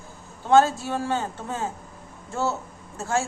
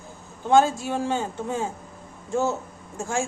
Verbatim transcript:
तुम्हारे जीवन में तुम्हें जो दिखाई